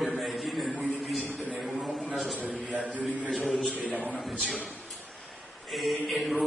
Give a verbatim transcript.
En Medellín es muy difícil tener uno una sostenibilidad de un ingreso de los que llaman una pensión. Eh, el